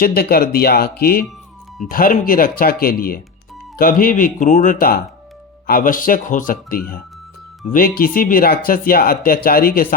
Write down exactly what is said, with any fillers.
सिद्ध कर दिया कि धर्म की रक्षा के लिए कभी भी क्रूरता आवश्यक हो सकती है। वे किसी भी राक्षस या अत्याचारी के